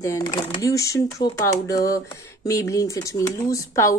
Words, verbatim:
then Revolution Pro Powder, Maybelline Fit Me Loose Powder.